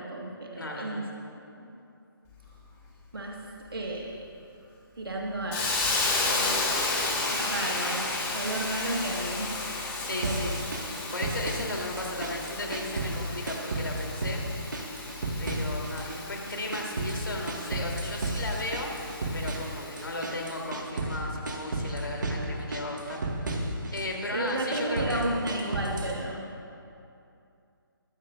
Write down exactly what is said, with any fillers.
No, no. Más eh, tirando a... el órgano que... Sí, sí. Por eso, eso es lo que me pasa también. Siento que ahí se me complica porque la pensé. Pero no, después cremas y eso no sé. O sea, yo sí la veo, pero como no lo tengo confirmado. Así como si le regalo una crema y le va a gustar. Eh, pero sí, nada, sí, yo creo que... igual, pero...